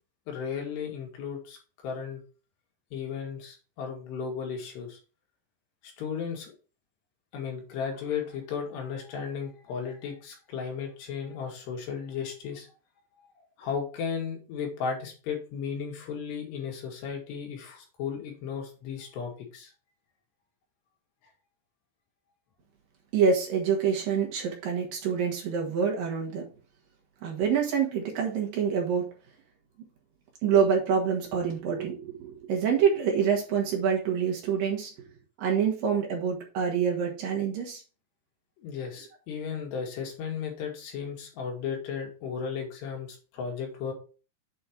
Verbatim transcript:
rarely includes current events or global issues. Students, I mean, graduate without understanding politics, climate change, or social justice. How can we participate meaningfully in a society if school ignores these topics? Yes, education should connect students to the world around them. Awareness and critical thinking about global problems are important. Isn't it irresponsible to leave students uninformed about our real world challenges? Yes, even the assessment method seems outdated. Oral exams, project work,